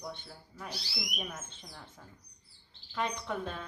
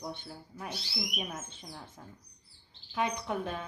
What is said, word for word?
boshladi. Men ichkim kelmadi shu narsani. Qayt qildim.